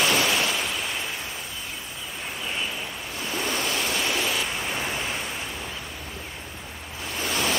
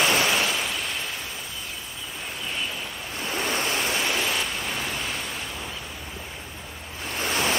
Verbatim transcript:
(no speech)